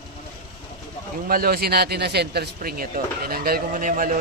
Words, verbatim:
Yung malosi natin na center spring ito. Tinanggal ko muna yung malosi.